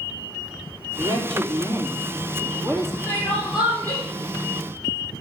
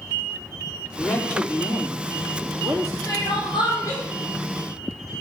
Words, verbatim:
Left to the end. What is